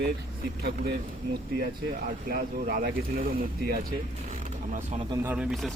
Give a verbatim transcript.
শিব ঠাকুরের মূর্তি আছে আর প্লাস ও রাধা কৃষ্ণেরও মূর্তি আছে। আমরা সনাতন ধর্মে বিশ্বাস